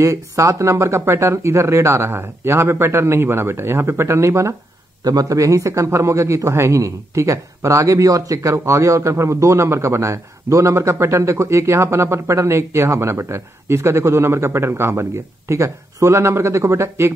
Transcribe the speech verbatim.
ये सात नंबर का पैटर्न इधर रेड आ रहा है, यहाँ पे पैटर्न नहीं बना बेटा, यहाँ पे पैटर्न नहीं बना, तो मतलब यहीं से कंफर्म हो गया कि तो है ही नहीं। ठीक है, पर आगे भी और चेक करो, आगे और कंफर्म, दो नंबर का बना है, दो नंबर का पैटर्न देखो, एक यहाँ बना पैटर्न, एक यहाँ बना पैटर्न, इसका देखो दो नंबर का पैटर्न कहां बन गया। ठीक है, सोलह नंबर का देखो बेटा, एक